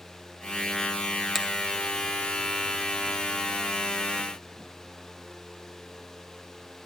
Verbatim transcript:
(no speech)